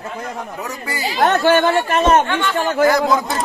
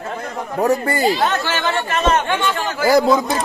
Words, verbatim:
মুরব্বি মুরব্বির